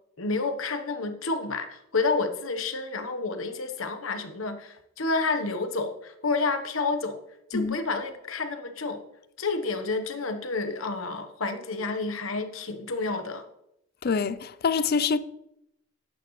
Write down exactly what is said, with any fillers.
没有看那么重吧，回到我自身，然后我的一些想法什么的，就让它流走，或者让它飘走，就不会把那个看那么重。这一点我觉得真的对啊，呃缓解压力还挺重要的。对，但是其实